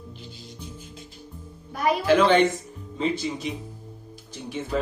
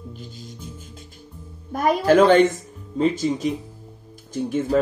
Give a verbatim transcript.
भाई hello guys, meet Chinki. Chinki is my